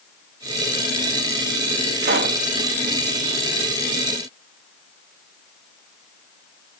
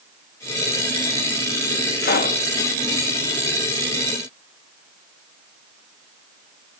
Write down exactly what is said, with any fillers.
(no speech)